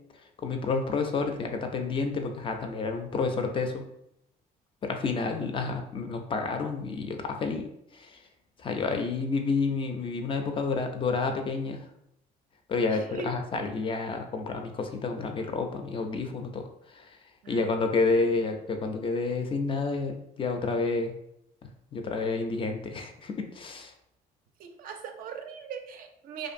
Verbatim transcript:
con mis pro- profesores, tenía que estar pendiente porque ajá, también era un profesor teso, pero al final ajá, nos pagaron y yo estaba feliz. O sea, yo ahí viví, mi- viví una época dora- dorada pequeña, pero ya después ajá, salía, compraba mis cositas, compraba mi ropa, mis audífonos, todo. Y ya cuando quedé, ya que cuando quedé sin nada, ya, ya otra vez, yo otra vez indigente. Sí pasa, horrible. Mira,